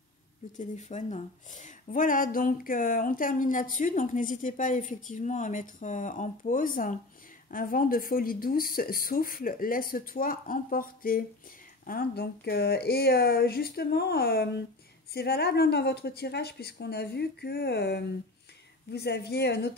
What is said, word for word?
le téléphone. Voilà, donc euh, on termine là-dessus. Donc n'hésitez pas effectivement à mettre euh, en pause. Un vent de folie douce souffle, laisse-toi emporter. Hein, donc, euh, et euh, justement, euh, c'est valable hein, dans votre tirage, puisqu'on a vu que euh, vous aviez notamment